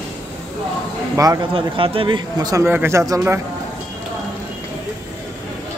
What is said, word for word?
बाहर का थोड़ा दिखाते हैं भी मौसम वगैरह कैसा चल रहा है।